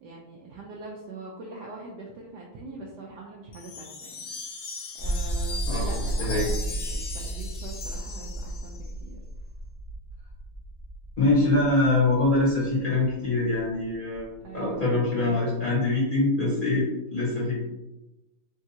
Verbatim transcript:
يعني الحمد لله، بس هو كل ح- واحد بيختلف عن التاني، بس هو الحمل مش حاجة سهلة يعني. آه فلا انا ايوه. التأجيل شوية بصراحة هيبقى احسن بكتير. ماشي، لا أنا الموضوع ده لسه فيه كلام كتير يعني. آه، ايوه. هضطر امشي بقى، معلش عندي ميتنج، بس ايه لسه فيه.